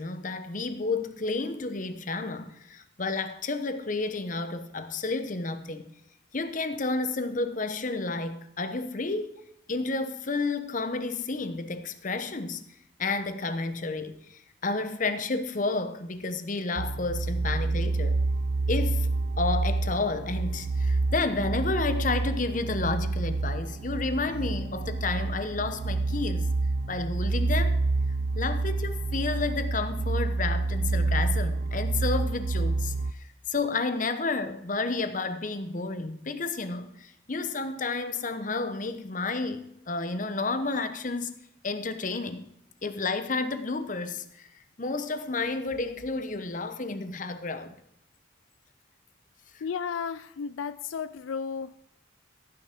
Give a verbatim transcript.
You know, that we both claim to hate drama while actively creating out of absolutely nothing. You can turn a simple question like, "Are you free?" into a full comedy scene with expressions and the commentary. Our friendship work because we laugh first and panic later, if or at all. And then, whenever I try to give you the logical advice, you remind me of the time I lost my keys while holding them. Love with you feels like the comfort wrapped in sarcasm and served with jokes. So I never worry about being boring because you know you sometimes somehow make my uh, you know normal actions entertaining. If life had the bloopers, most of mine would include you laughing in the background. Yeah, that's so true.